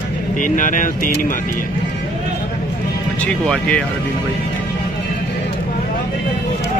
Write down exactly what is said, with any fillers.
तीन नारे हैं, तीन ही मादी है। अच्छी क्वालिटी है यार दिल भाई।